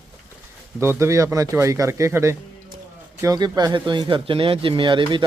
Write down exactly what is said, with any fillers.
ਦੁੱਧ ਵੀ ਆਪਣਾ ਚਵਾਈ ਕਰਕੇ ਖੜੇ, ਕਿਉਂਕਿ ਪੈਸੇ ਤੁਸੀਂ ਖਰਚਣੇ ਆ, ਜ਼ਿੰਮੇਵਾਰੀ ਵੀ